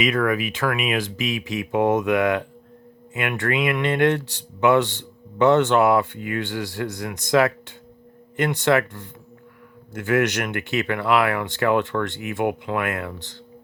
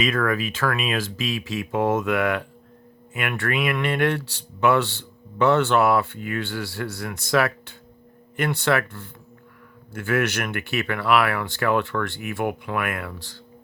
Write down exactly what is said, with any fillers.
leader of Eternia's bee people, the Andreonids, Buzz Buzz-Off uses his insect insect vision to keep an eye on Skeletor's evil plans.